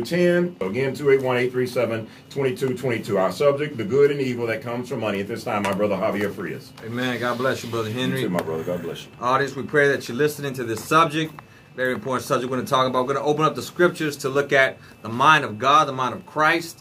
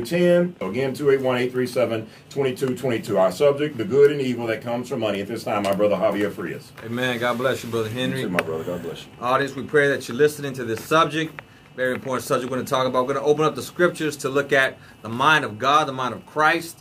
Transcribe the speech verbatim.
ten. So again, two eight one, eight three seven, two two two two. Our subject, the good and evil that comes from money. At this time, my brother Javier Frias. Amen. God bless you, Brother Henry. You too, my brother. God bless you. Audience, we pray that you're listening to this subject. Very important subject we're going to talk about. We're going to open up the scriptures to look at the mind of God, the mind of Christ.